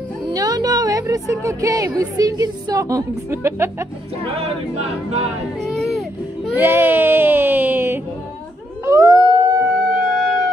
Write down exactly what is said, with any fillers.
No, no, everything okay. We're singing songs. Yay!